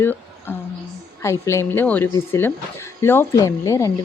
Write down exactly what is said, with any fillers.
ഒരു ഹൈ ഫ്ലെയിമിൽ ഒരു വിസിലും ലോ ഫ്ലെയിമിൽ രണ്ട്